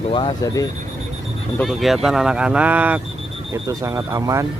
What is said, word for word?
luas, jadi untuk kegiatan anak-anak itu sangat aman.